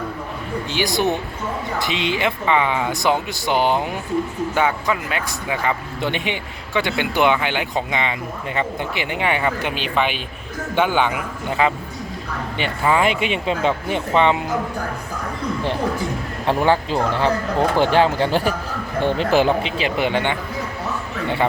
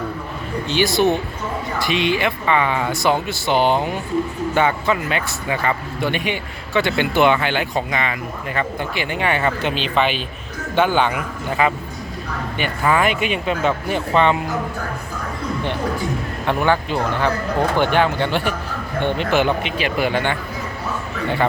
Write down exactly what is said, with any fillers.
Isuzu ที เอฟ อาร์ สองจุดสอง Dragon Max นะครับตัวนี้ก็จะเป็นตัวไฮไลท์ของงานนะครับสังเกตง่ายๆครับจะมีไฟด้านหลังนะครับเนี่ยท้ายก็ยังเป็นแบบเนี่ยความเนี่ยอนุรักษ์อยู่นะครับโอ้เปิดยากเหมือนกันด้วยเออไม่เปิดล็อกขี้เกียจเปิดแล้วนะนะครับ